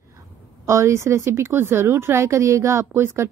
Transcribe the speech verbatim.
और इस रेसिपी को ज़रूर ट्राई करिएगा। आपको इसका